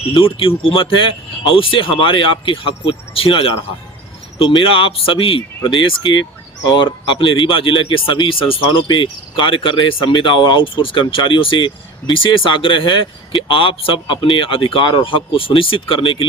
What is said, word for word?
लूट की हुकूमत है और उससे हमारे आपके हक को छीना जा रहा है। तो मेरा आप सभी प्रदेश के और अपने रीवा जिले के सभी संस्थानों पे कार्य कर रहे संविदा और आउटसोर्स कर्मचारियों से विशेष आग्रह है कि आप सब अपने अधिकार और हक को सुनिश्चित करने के लिए